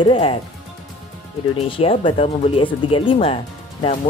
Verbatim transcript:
Irak. Indonesia batal membeli S U tiga puluh lima, namun